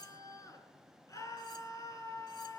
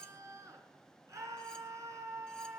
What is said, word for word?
(no speech)